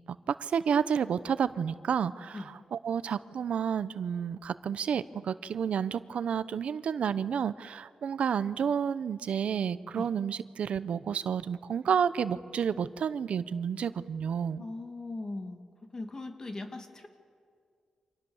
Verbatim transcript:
막 빡세게 하지를 못하다 보니까 음. 어 자꾸만 좀 가끔씩 뭔가 기분이 안 좋거나 좀 힘든 날이면 뭔가 안 좋은 인제 네. 그런 음식들을 먹어서 좀 건강하게 먹지를 못하는 게 요즘 문제거든요. 어 그렇군요. 그러면 또 이제 약간 스트레